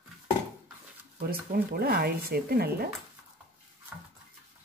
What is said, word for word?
ஒரு ஸ்பூன் போல் ஆயில் சேர்த்து நல்லா